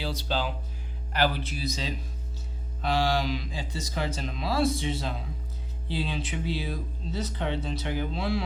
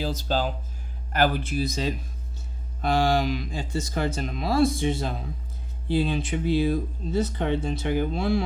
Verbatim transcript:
field spell, I would use it. Um, if this card's in the monster zone, you can tribute this card, then target one